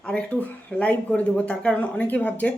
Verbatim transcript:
আর একটু লাইভ করে দেবো, তার কারণ অনেকেই ভাবছে